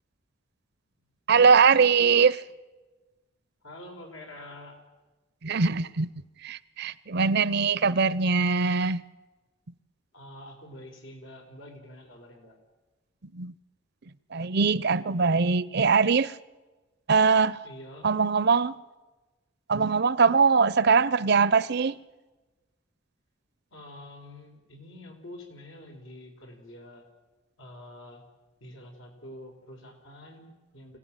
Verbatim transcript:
Halo Arif, Halo Mbak Vera, gimana nih kabarnya? Eh, aku baik sih Mbak. Mbak gimana kabarnya Mbak? Baik, aku baik. Eh Arif, eh, Iya, ngomong-ngomong, ngomong-ngomong, kamu sekarang kerja apa sih? em, ini aku sebenarnya lagi kerja eh, di salah satu perusahaan yang